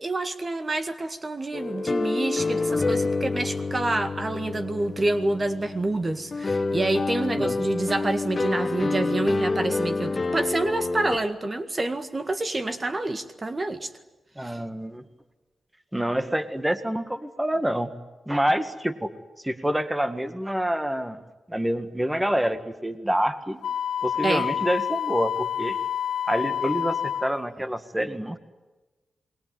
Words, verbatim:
Eu acho que é mais a questão de de mística, dessas coisas, porque mexe com aquela a lenda do Triângulo das Bermudas. E aí tem um negócio de desaparecimento de navio, de avião e reaparecimento em outro. Pode ser um universo paralelo também, eu não sei, eu não- nunca assisti, mas tá na lista, tá na minha lista. Ah, não, essa, dessa eu nunca ouvi falar, não. Mas, tipo, se for daquela mesma, da mesma, mesma galera que fez Dark, possivelmente deve ser boa, porque aí eles eles acertaram naquela série, não?